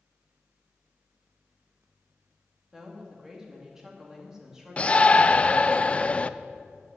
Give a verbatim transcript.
Though with a great many chucklings and shruggings of the shoulders.